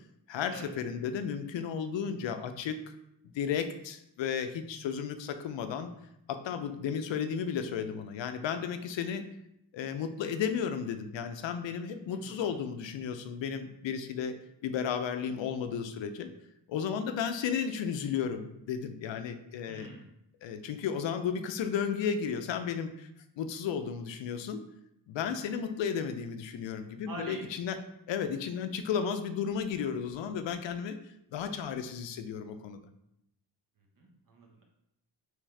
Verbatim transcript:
Her seferinde de mümkün olduğunca açık, direkt ve hiç sözümlük sakınmadan hatta bu demin söylediğimi bile söyledim ona. Yani, "Ben demek ki seni, eee, mutlu edemiyorum." dedim. "Yani, sen benim hep mutsuz olduğumu düşünüyorsun benim birisiyle bir beraberliğim olmadığı sürece. O zaman da ben senin için üzülüyorum." dedim. Yani, eee, eee, çünkü o zaman bu bir kısır döngüye giriyor. Sen benim mutsuz olduğumu düşünüyorsun, ben seni mutlu edemediğimi düşünüyorum gibi böyle Hâliyle. içinden Evet, içinden çıkılamaz bir duruma giriyoruz o zaman ve ben kendimi daha çaresiz hissediyorum o konuda. Hı hı, anladım.